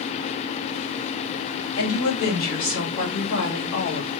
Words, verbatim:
and you avenge yourself by reviving all of them.